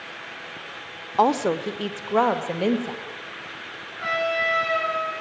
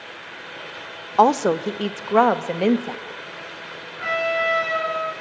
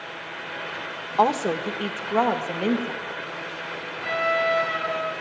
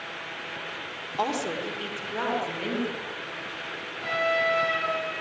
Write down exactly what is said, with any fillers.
Also, he eats grubs and insects.